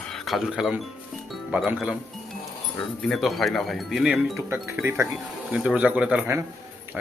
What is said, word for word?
খাজুর খেলাম, বাদাম খেলাম। দিনে তো হয় না ভাই, দিনে এমনি টুকটাক খেতেই থাকি, কিন্তু রোজা করে তার হয় না।